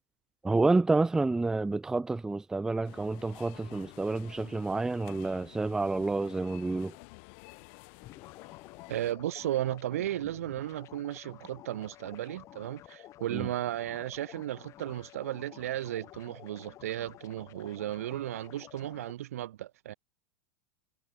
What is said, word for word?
هو انت مثلا بتخطط لمستقبلك، او انت مخطط لمستقبلك بشكل معين، ولا سايبها على الله زي ما بيقولوا؟ آه، بص، هو انا طبيعي لازم ان انا اكون ماشي بخطه لمستقبلي، تمام. واللي مم. ما يعني انا شايف ان الخطه للمستقبل ديت ليها زي الطموح بالظبط، هي هي الطموح، وزي ما بيقولوا اللي ما عندوش طموح ما عندوش مبدأ.